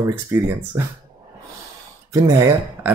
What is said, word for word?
experience. في النهاية